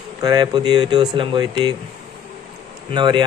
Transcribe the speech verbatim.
കുറേ പുതിയ യൂട്യൂബേഴ്സെല്ലാം പോയിട്ട് എന്താ പറയുക